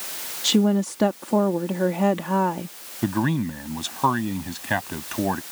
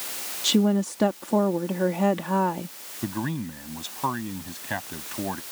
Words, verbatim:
She went a step forward, her head high. The green man was hurrying his captive toward